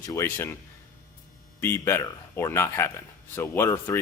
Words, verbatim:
situation be better or not happen? So what are three